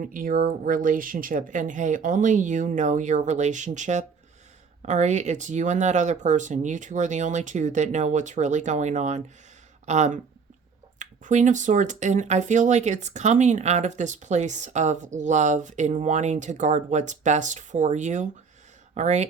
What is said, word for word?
your relationship. And hey, only you know your relationship. All right. It's you and that other person. You two are the only two that know what's really going on. Um, Queen of Swords. And I feel like it's coming out of this place of love in wanting to guard what's best for you. All right.